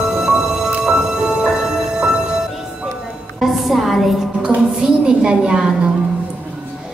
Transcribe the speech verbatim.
Passare il confine italiano